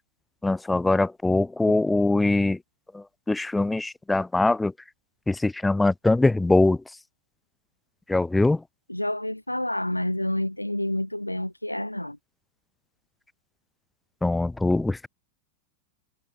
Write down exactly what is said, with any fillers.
Lançou agora há pouco o e- um dos filmes da Marvel que se chama Thunderbolts. Já ouviu? Já ouvi falar, mas eu não entendi muito bem o que é, não. Pronto. Os